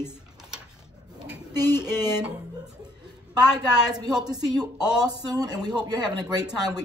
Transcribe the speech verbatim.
The end. Bye, guys. We hope to see you all soon, and we hope you're having a great time with